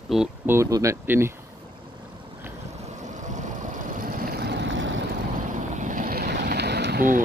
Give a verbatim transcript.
Baut natin eh. Oh.